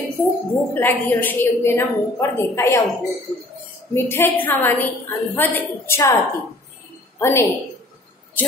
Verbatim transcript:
ખૂબ ભૂખ લાગી હશે એવું એના મોં પર દેખાઈ આવતું હતું. મીઠાઈ ખાવાની અનહદ ઈચ્છા હતી અને